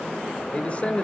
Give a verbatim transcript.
They descended